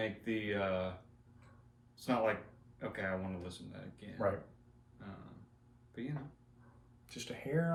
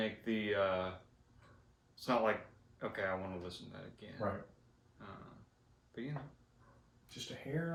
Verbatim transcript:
Like the, uh, it's not like, okay, I want to listen to that again. Right. Uh, but you know, just a hair